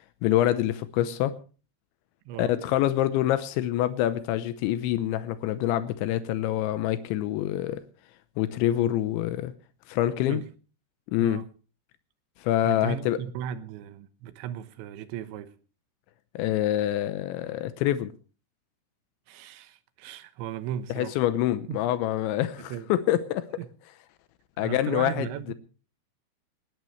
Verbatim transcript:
بالولد اللي في القصة. اه. آه، تخلص برضو نفس المبدأ بتاع جي تي اي في، ان احنا كنا بنلعب بتلاتة، اللي هو مايكل و... وتريفور وفرانكلين. فرانكلين. امم. اه. انت مين اكتر فهتبقى واحد بتحبه في جي تي اي خمسة؟ آه... تريفور. هو مجنون تحسه بصراحة. مجنون، ما هو ما... انا اكتر اجن واحد واحد. بحب